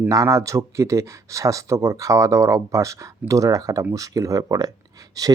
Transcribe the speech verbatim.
নানা ঝুঁকিতে স্বাস্থ্যকর খাওয়া দাওয়ার অভ্যাস ধরে রাখাটা মুশকিল হয়ে পড়ে। সে